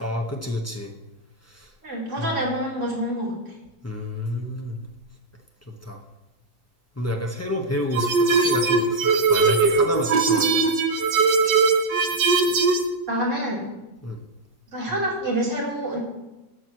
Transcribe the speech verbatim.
아, 그치, 그치. 응, 음, 도전해보는 거 좋은 것 같아. 음, 좋다. 근데 약간 새로 배우고 싶은 악기 같은 거 있어? 만약에 하나만 추천한다면. 나는 음, 그러니까 현악기를 새로